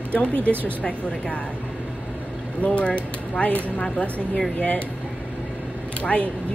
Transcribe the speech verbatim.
Don't be disrespectful to God. Lord, why isn't my blessing here yet? Why you